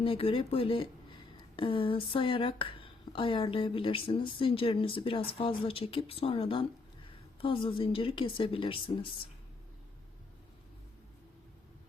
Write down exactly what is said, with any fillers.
Ne göre böyle e, sayarak ayarlayabilirsiniz. Zincirinizi biraz fazla çekip sonradan fazla zinciri kesebilirsiniz.